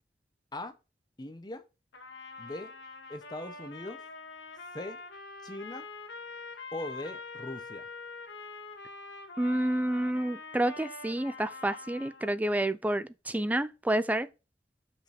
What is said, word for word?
A, India. B, Estados Unidos. C, China. O D, Rusia. Mm, creo que sí, está fácil. Creo que voy a ir por China, ¿puede ser?